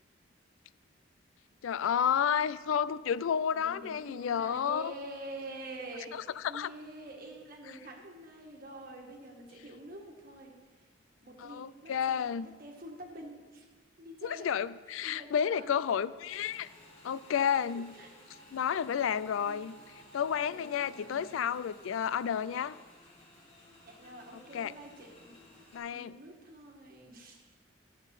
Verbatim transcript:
Trời ơi, thôi tôi chịu thua đó, nè gì giờ? Yeah, em là người thắng hôm nay. Rồi, bây giờ mình sẽ đi uống nước một thôi. Một ly Ok. matcha latte full topping. Đi chơi. Trời, Đi chơi bé này cơ nào? hội quá. Ok, nói là phải làm rồi. Tới quán đi nha, chị tới sau rồi chị, ờ, order nha. Rồi, ok, Ok, bye bye chị. bye Uống em. nước thôi.